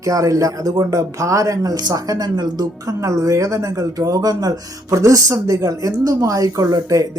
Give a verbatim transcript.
ില്ല അതുകൊണ്ട് ഭാരങ്ങൾ, സഹനങ്ങൾ, ദുഃഖങ്ങൾ, വേദനകൾ, രോഗങ്ങൾ, പ്രതിസന്ധികൾ എന്തുമായിക്കൊള്ളട്ടെ